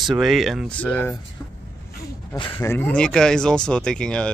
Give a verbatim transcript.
away, and uh, Nika is also taking a